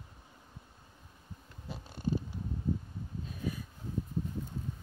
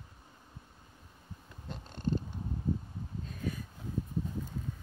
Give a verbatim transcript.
(no speech)